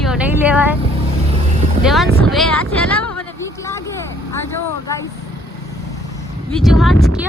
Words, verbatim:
નહીં લેવાય. દેવાંશુ બે હાથે હલાવો, મને બીક લાગે. આ જો ગાઈસ બીજું હાથ કે